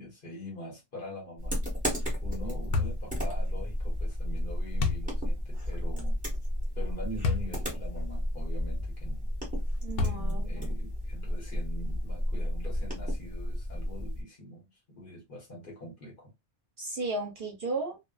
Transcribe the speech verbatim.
Seguimos para la mamá. Uno, uno de papá, lógico, pues también lo vive y lo siente, pero, pero no al mismo nivel de la mamá, obviamente que no. No. Eh, el recién, cuidar un recién nacido es algo durísimo, es bastante complejo. Sí, aunque yo